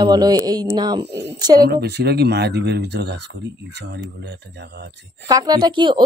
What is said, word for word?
বলো এই নাম বেশিরভাগই মায়াদ্বীপের ভিতরে কাজ করি। ইলশামারি বলে একটা জায়গা আছে। কাঁকড়াটা কি